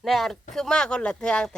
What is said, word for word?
เนี่ยคือมากคนละเทือง